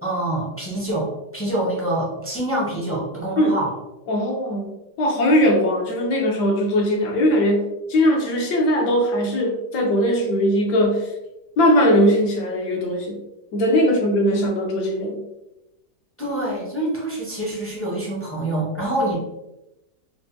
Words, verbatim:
呃，啤酒，啤酒那个精酿啤酒的公众嗯，号。哦，哇，好有眼光啊，就是那个时候就做精酿，因为感觉精酿其实现在都还是在国内属于一个慢慢流行起来的一个东西。你在那个时候就能想到做精酿。对，所以当时其实是有一群朋友，然后你